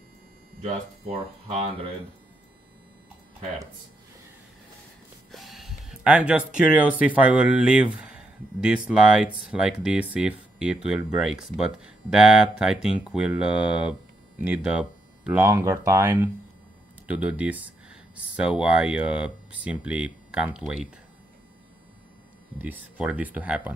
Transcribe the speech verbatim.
just four hundred hertz. I'm just curious if I will leave these lights like this, if it will break, but that I think will uh, need a longer time to do this, so I uh, simply can't wait this for this to happen.